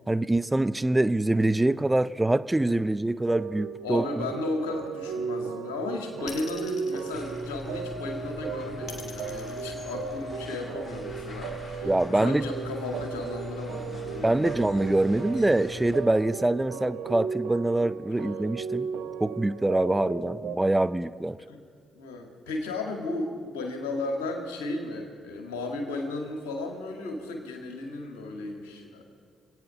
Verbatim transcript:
Hani bir insanın içinde yüzebileceği kadar, rahatça yüzebileceği kadar büyüklükte Abi olduğunu. ben de o kadar düşünmezdim ya. Ama hiç balinalı mesela canlı hiç balina da görmedim yani. Hiç aklım şey yapamıyor mesela. Ya ben de Can, can, kafamda canlandıramadım işte öyle ben de diyeyim. canlı görmedim de şeyde belgeselde mesela bu katil balinaları izlemiştim. Çok büyükler abi harbiden. Bayağı büyükler. Ha. Peki abi bu balinalardan şey mi? E, mavi balinanın falan mı öyle yoksa genelinin mi öyleymiş yine?